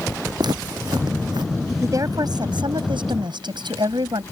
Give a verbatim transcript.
He therefore sent some of his domestics to every one